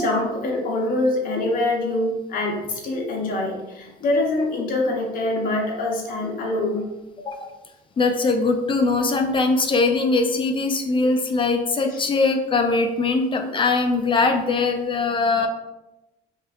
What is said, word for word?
jump in almost anywhere you and still enjoy it. There is an interconnected but a stand alone. That's a good to know. Sometimes starting a series feels like such a commitment. I am glad there. Uh,